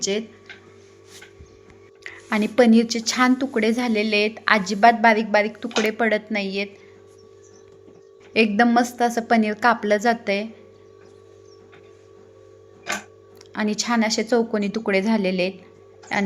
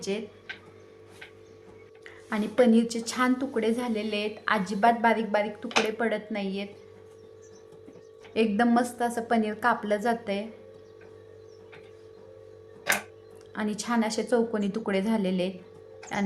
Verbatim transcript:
आणि पनीरचे छान तुकडे झालेले आहेत, अजिबात बारीक बारीक तुकडे पडत नाही आहेत, एकदम मस्त असं पनीर कापलं जातंय आणि छान असे चौकोनी तुकडे झालेले आहेत.